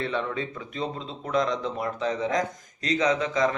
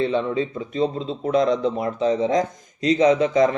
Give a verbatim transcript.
ಇಲ್ಲ ನೋಡಿ, ಪ್ರತಿಯೊಬ್ಬರದು ಕೂಡ ರದ್ದು ಮಾಡ್ತಾ ಇದ್ದಾರೆ. ಹೀಗಾದ ಕಾರಣ